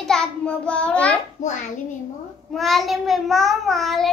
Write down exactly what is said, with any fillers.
Mubarak, muallim imam, muallim imam, muallim